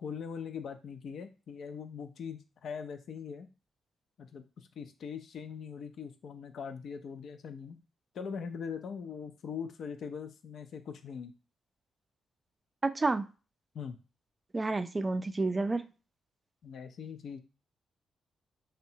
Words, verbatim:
बोलने बोलने की बात नहीं की है कि ये वो वो चीज है वैसे ही है। मतलब उसकी स्टेज चेंज नहीं हो रही कि उसको हमने काट दिया तोड़ दिया, ऐसा नहीं है। चलो मैं हिंट दे देता हूँ, वो फ्रूट्स वेजिटेबल्स में से कुछ नहीं है। अच्छा। हम्म। यार ऐसी कौन सी चीज है फिर? ऐसी ही चीज।